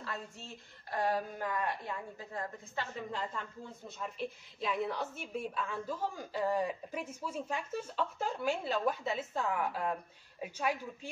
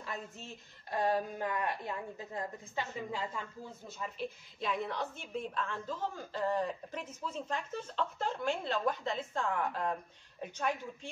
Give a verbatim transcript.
اي دي يعني بتستخدم تامبونز مش عارف ايه، يعني انا قصدي بيبقى عندهم predisposing factors اكتر من لو واحده لسه التشايلد